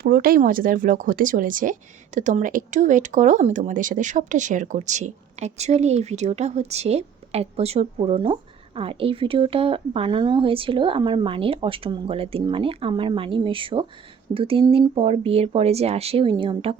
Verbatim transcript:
পুরোটাই মজাদার ব্লগ হতে চলেছে। তো তোমরা একটু ওয়েট করো, আমি তোমাদের সাথে সবটা শেয়ার করছি। অ্যাকচুয়ালি এই ভিডিওটা হচ্ছে এক বছর পুরনো, আর এই ভিডিওটা বানানো হয়েছিল আমার মানির অষ্টমঙ্গলার দিন। মানে আমার মানি মেশো দু তিন দিন পর বিয়ের পরে যে আসে ওই নিয়মটা